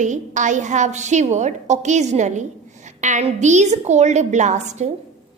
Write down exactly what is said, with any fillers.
I have shivered occasionally, and these cold blasts